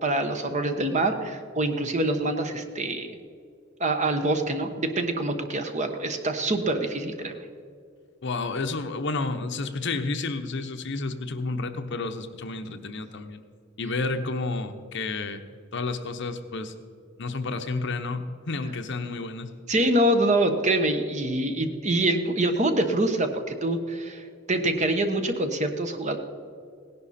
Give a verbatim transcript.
para los horrores del mar, o inclusive los mandas este, a- al bosque, ¿no? Depende cómo tú quieras jugarlo. Está súper difícil, créeme. Wow, eso, bueno, se escucha difícil, sí, sí, sí, se escucha como un reto, pero se escucha muy entretenido también. Y ver como que todas las cosas, pues, no son para siempre, ¿no? Ni aunque sean muy buenas. Sí, no, no, no, créeme. Y, y, y el, y el juego te frustra porque tú te, te encariñas mucho con ciertos jugadores